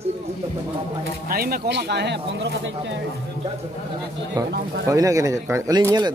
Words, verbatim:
time में कौन का है पंद्रह का देखते हैं कोई ना के नहीं अली